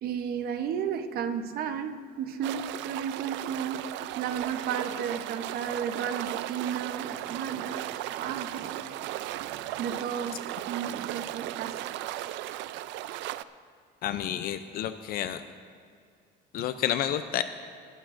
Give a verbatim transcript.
Y de ahí descansar, creo que esa es como la mejor parte, descansar de toda la rutina, bueno, del trabajo, de todo, de todo el caso. A mí lo que, lo que no me gusta